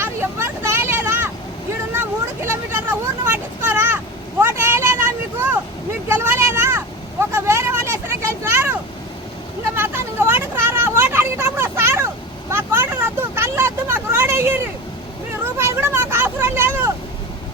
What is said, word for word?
ఎవరికి దయలేదా? ఈడున్న మూడు కిలోమీటర్ల ఊరిని పట్టించుకోరా? ఓటు వేయలేదా? మీకు మీకు గెలవలేదా? ఒక వేరే వాళ్ళు వేసిన గెలిచారు. ఇంకా మొత్తం ఇంకా ఓటుకు రారా? ఓటు అడిగేటప్పుడు వస్తారు. మా కోటలు వద్దు, కళ్ళు వద్దు, మాకు రోడ్ అయ్యి మీ రూపాయి కూడా మాకు అవసరం లేదు.